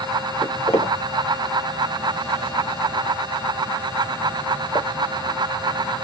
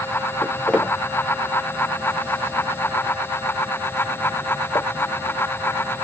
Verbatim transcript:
(no speech)